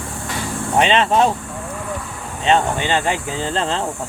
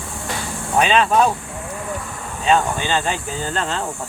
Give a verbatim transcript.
Okay na, Pao? Ayan, okay na guys. Ganyan lang ha.